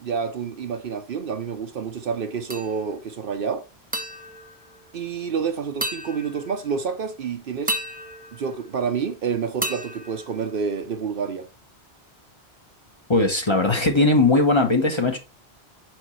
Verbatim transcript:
ya a tu imaginación. A mí me gusta mucho echarle queso, queso rallado. Y lo dejas otros cinco minutos más, lo sacas y tienes, yo para mí, el mejor plato que puedes comer de, de Bulgaria. Pues la verdad es que tiene muy buena pinta y se me ha hecho